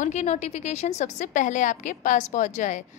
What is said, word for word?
उनकी नोटिफिकेशन सबसे पहले आपके पास पहुंच जाए।